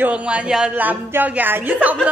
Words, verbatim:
Chuồng mà giờ làm cho gà với thông luôn.